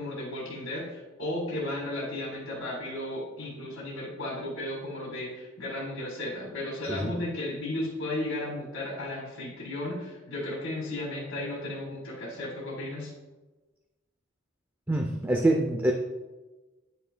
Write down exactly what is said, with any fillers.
como los de Walking Dead, o que van relativamente rápido, incluso a nivel cuadrúpedo, como los de Guerra Mundial Z. Pero si Sí, hablamos sí. de que el virus pueda llegar a mutar al anfitrión, yo creo que sencillamente ahí no tenemos mucho que hacer. ¿Tú qué opinas? Hmm, Es que